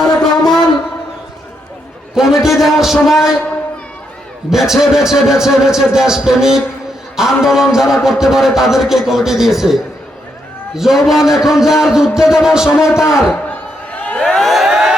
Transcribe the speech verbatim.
Rahman committee দেওয়ার সময় বেছে বেছে বেছে বেছে দেশপ্রেমিক আন্দোলন যারা করতে পারে তাদেরকে কমিটি দিয়েছে। যৌবন এখন যার যুদ্ধে দেওয়ার সময় তার